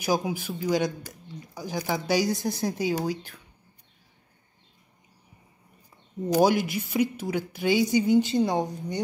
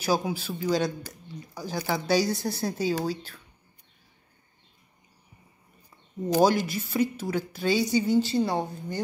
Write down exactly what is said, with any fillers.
Olha como subiu, era, já tá dez e sessenta e oito. O óleo de fritura, três e vinte e nove. Meu